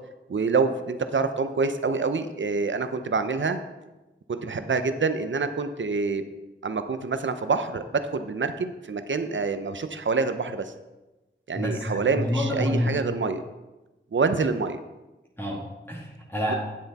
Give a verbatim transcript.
ولو أنت بتعرف تعوم كويس أوي، أوي آآ أنا كنت باعملها وكنت باحبها جدًا، إن أنا كنت أمّا أكون في مثلًا في بحر، بادخل بالمركب في مكان آآ ما باشوفش حواليّا غير بحر بس، يعني بس حواليّا ما الموضوع فيش ده أي مهم. حاجة غير مَيّة، وانزل المَيّة. آه. أنا